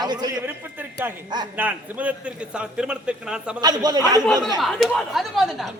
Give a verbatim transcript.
அவருடைய விருப்பத்திற்காக நான் திருமணத்திற்கு திருமணத்திற்கு நான் சம்மதம். அது போதும் அது போதும் அது போதும்.